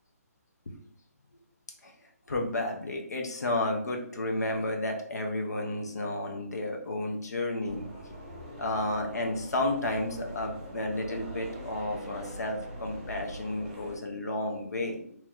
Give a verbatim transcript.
Probably. It's uh, good to remember that everyone's on their own journey, uh, and sometimes a, a little bit of uh, self compassion goes a long way.